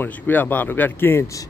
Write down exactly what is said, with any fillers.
Square about, we got Ginch.